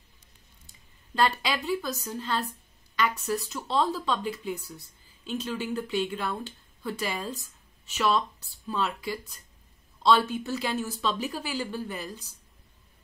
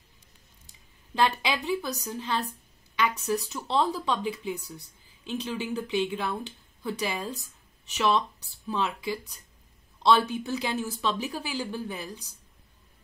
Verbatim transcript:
That every person has access to all the public places, including the playground, hotels, shops, markets. All people can use public available wells.